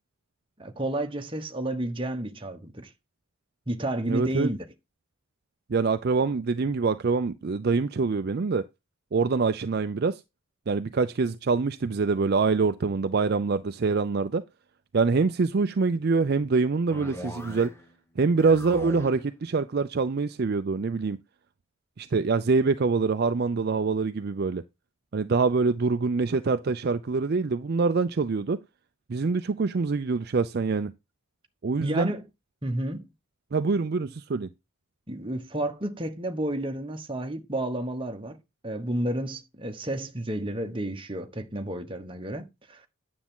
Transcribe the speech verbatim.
Ya kolayca ses alabileceğin bir çalgıdır. Gitar gibi Evet, evet. değildir. Yani akrabam, dediğim gibi akrabam, e, dayım çalıyor benim de. Oradan aşinayım biraz. Yani birkaç kez çalmıştı bize de böyle aile ortamında, bayramlarda, seyranlarda. Yani hem sesi hoşuma gidiyor, hem dayımın da böyle sesi güzel. Hem biraz daha böyle hareketli şarkılar çalmayı seviyordu o, ne bileyim. İşte ya Zeybek havaları, Harmandalı havaları gibi böyle. Hani daha böyle durgun Neşet Ertaş şarkıları değil de bunlardan çalıyordu. Bizim de çok hoşumuza gidiyordu şahsen yani. O yüzden, Yani hı hı, ha buyurun buyurun, siz söyleyin. farklı tekne boylarına sahip bağlamalar var. E, Bunların s- e, ses düzeyleri değişiyor tekne boylarına göre.